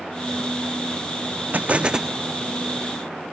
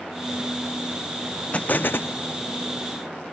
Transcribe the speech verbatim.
(no speech)